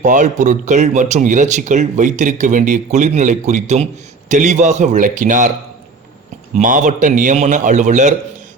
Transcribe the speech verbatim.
பால் பொருட்கள் மற்றும் இறைச்சிகள் வைத்திருக்க வேண்டிய குளிர்நிலை குறித்தும் தெளிவாக விளக்கினார். மாவட்ட நியமன அலுவலர்